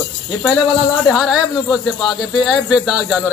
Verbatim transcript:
ये पहले वाला लाट हार ऐब नुको से पाके पे ऐब बेदाग जानवर